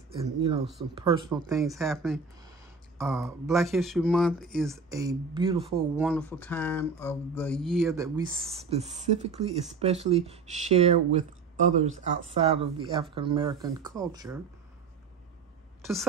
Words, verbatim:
and, you know, some personal things happening. Uh, Black History Month is a beautiful, wonderful time of the year that we specifically, especially share with others outside of the African American culture to